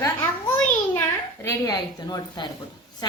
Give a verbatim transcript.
Ready ಆಯಿತು, ನೋಡ್ತಾ ಇರ್ಬೋದು.